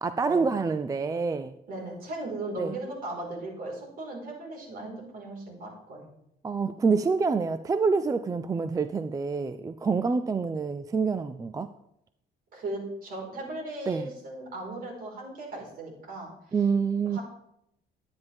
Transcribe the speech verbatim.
아, 다른 거 하는데. 네네. 책 눈을 네. 넘기는 것도 아마 느릴 거예요. 속도는 태블릿이나 핸드폰이 훨씬 빠를 거예요. 아, 근데 신기하네요. 태블릿으로 그냥 보면 될 텐데, 건강 때문에 생겨난 건가? 그쵸. 네. 태블릿은 아무래도 한계가 있으니까, 확, 음,